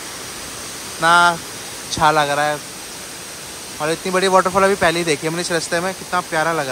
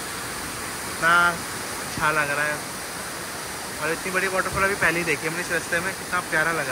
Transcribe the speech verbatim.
इतना अच्छा लग रहा है। और इतनी बड़ी वाटरफॉल अभी पहले ही देखी है हमने इस रास्ते में, कितना प्यारा लगा।